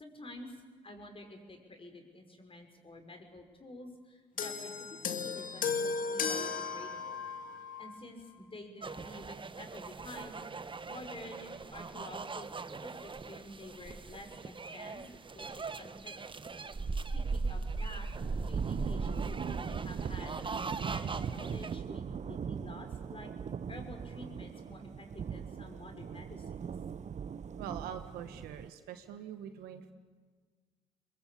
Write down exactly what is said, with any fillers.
Sometimes I wonder if they created instruments or medical tools that were sophisticated but totally biodegradable. And since they didn't leave metal behind, modern archaeological scientists assume they were less advanced or unfinished. Speaking of that, maybe ancient technology have had advantage we completely lost, like herbal treatments more effective than some modern medicines. Well, I'll for sure, especially with rain